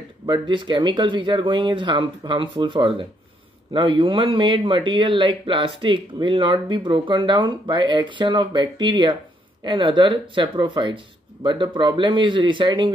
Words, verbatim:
but this chemical feature going is harm, harmful for them. Now human made material like plastic will not be broken down by action of bacteria and other saprophytes, but the problem is residing